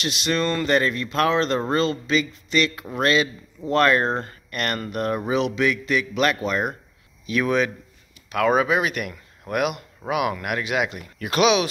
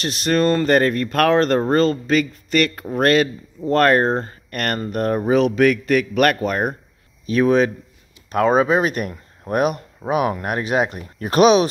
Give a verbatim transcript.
Assume that if you power the real big thick red wire and the real big thick black wire, you would power up everything. Well, wrong, not exactly. You're close.